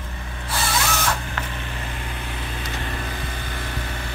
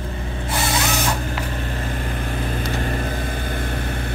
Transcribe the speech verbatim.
(no speech)